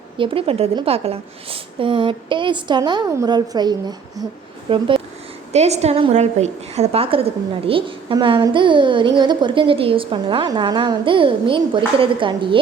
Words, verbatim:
எப்படி பண்ணுறதுன்னு பார்க்கலாம். டேஸ்டான முறால் ஃப்ரைங்க, ரொம்ப டேஸ்ட்டான முறால் ஃப்ரை. அதை பார்க்குறதுக்கு முன்னாடி நம்ம வந்து நீங்கள் வந்து பொரிக்கஞ்சட்டி யூஸ் பண்ணலாம். நானாக வந்து மீன் பொரிக்கிறதுக்காண்டியே